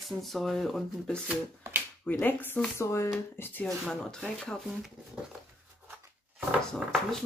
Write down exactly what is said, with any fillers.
soll und ein bisschen relaxen soll. Ich ziehe halt mal nur drei Karten. So, jetzt müssen